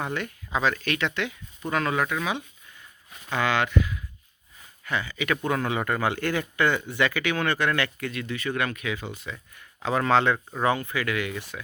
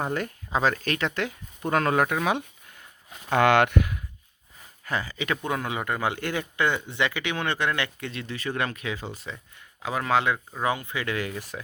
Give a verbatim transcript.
মালে আবার এইটাতে পুরানো লটের মাল, আর হ্যাঁ এটা পুরানো লটের মাল। এর একটা জ্যাকেটই মনে করেন এক কেজি দুইশো গ্রাম খেয়ে ফেলছে, আবার মালের রং ফেড হয়ে গেছে।